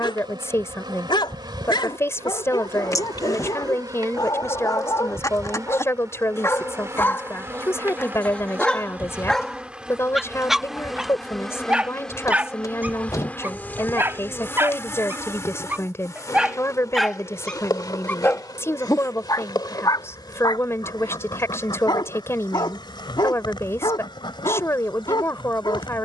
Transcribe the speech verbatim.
Margaret would say something, but her face was still averted, and the trembling hand which Mister Austen was holding struggled to release itself from his grasp. She was hardly better than a child as yet, with all a child's ignorant hopefulness and blind trust in the unknown future. In that case, I fully deserve to be disappointed, however bitter the disappointment may be. It seems a horrible thing, perhaps, for a woman to wish detection to overtake any man, however base, but surely it would be more horrible if I were